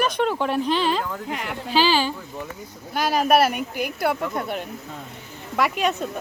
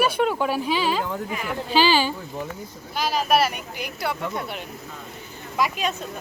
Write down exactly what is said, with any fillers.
শুরু করেন। হ্যাঁ হ্যাঁ না না দাঁড়ান একটু একটু অপেক্ষা করেন, বাকি আছে তো।